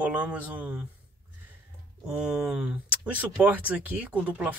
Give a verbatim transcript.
Rolamos um, um, uns suportes aqui com dupla